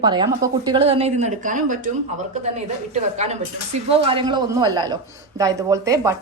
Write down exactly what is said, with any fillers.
പറയാം. അപ്പോൾ കുട്ടികൾ തന്നെ ഇതിന് എടുക്കാനും പറ്റും, അവർക്ക് തന്നെ ഇത് ഇട്ട് വെക്കാനും പറ്റും. സിബോ കാര്യങ്ങളോ ഒന്നും അല്ലല്ലോ. ഇതാ ഇതുപോലത്തെ